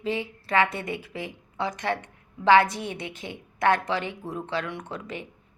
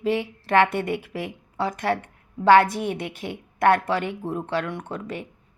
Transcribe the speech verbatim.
রাতে দেখবে, অর্থাৎ বাজিয়ে দেখে তারপরে গুরুকরণ করবে।